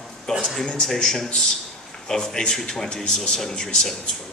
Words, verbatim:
got imitations of A three twenties or seven thirty-sevens for